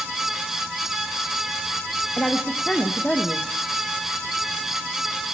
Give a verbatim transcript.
Elle a le soutien d'un petit peu mieux.